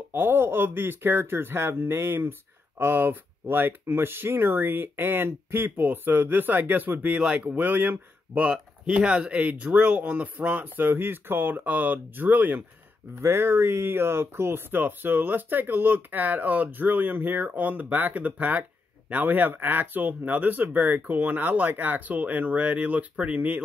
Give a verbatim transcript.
all of these characters have names of like machinery and people. So this, I guess, would be like William, but he has a drill on the front, so he's called uh, Drillium. Very uh, cool stuff. So let's take a look at uh, Drillium here on the back of the pack. Now we have Axel. Now this is a very cool one. I like Axel in red. He looks pretty neat.